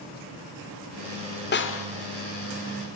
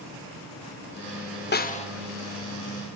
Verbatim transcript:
(no speech)